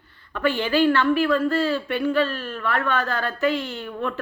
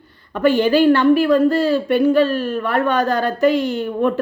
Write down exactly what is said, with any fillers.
அப்போ எதை நம்பி வந்து பெண்கள் வாழ்வாதாரத்தை ஓட்டு